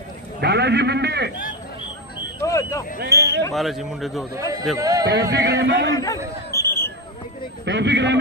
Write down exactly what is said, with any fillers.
बालाजी मुंडे बालाजी मुंडे दो दो देखो